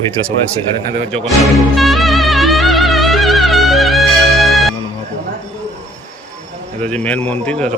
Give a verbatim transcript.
ভিতরে সব বসে যায় এখানে জগন্নাথ এটা যে মেন মন্দির আর